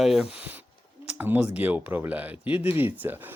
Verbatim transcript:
мозги управляють. І дивіться,